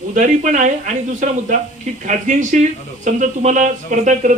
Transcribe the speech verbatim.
उधारी पण आहे. आणि दुसरा मुद्दा की खाजगींशी समजा तुम्हाला स्पर्धा करत